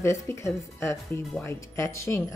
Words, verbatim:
this because of the white etching